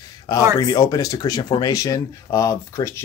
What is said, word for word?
Uh, bring the openness to Christian formation of Christian